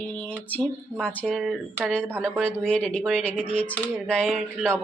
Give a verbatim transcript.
নিয়েছি মাছের টারে ভালো করে ধুয়ে রেডি করে রেখে দিয়েছি। এর গায়ে একটু লবণ